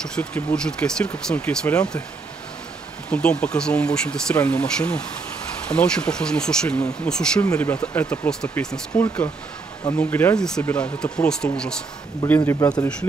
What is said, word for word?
Все-таки будет жидкая стирка, посмотрим, какие есть варианты. Потом дома покажу вам, в общем-то, стиральную машину. Она очень похожа на сушильную. Но сушильная, ребята, это просто песня. Сколько оно грязи собирает, это просто ужас. Блин, ребята, решили